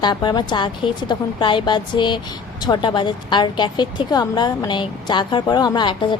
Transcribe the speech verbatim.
তারপর আমরা চা খেয়েছি, তখন প্রায় বাজে ছটা বাজে। আর ক্যাফের থেকেও আমরা মানে চা খাওয়ার পরেও আমরা একটা জায়গায়